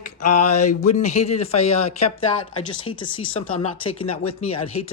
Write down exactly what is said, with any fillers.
I wouldn't hate it if I uh, kept that. I just hate to see something. I'm not taking that with me. I'd hate to